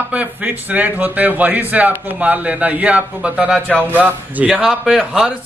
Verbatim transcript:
पे fix rate होते हैं, वहीं से आपको माल लेना, ये आपको बताना चाहूंगा। यहाँ पे हर